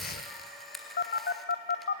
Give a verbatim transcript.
(no speech)